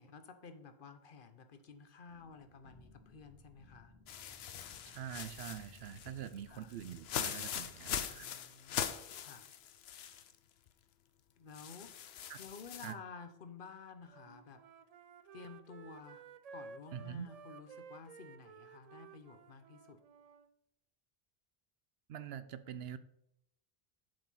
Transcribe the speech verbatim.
ก็จะเป็นแบบวางแผนแบบไปกินข้าวอะไรประมาณนี้กับเพื่อนใช่ไหมคะใช่ใช่ใช่ถ้าเกิดมีคนอื่นอยู่ด้วยก็จะเป็นอย่างนี้ค่ะแล้วแล้วเวลาคุณบ้านนะคะแบบเตรียมตัวก่อนล่วงหน้าคุณรู้สึกว่าสิ่งไหนอะคะได้ประโยชน์มากที่สุดมันจะเป็นใน